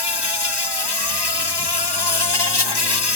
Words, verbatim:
(no speech)